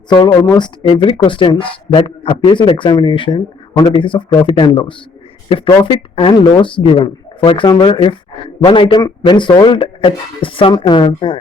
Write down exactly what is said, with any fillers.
solve almost every questions that appears in the examination on the basis of profit and loss. If profit and loss given, for example, if one item when sold at some uh,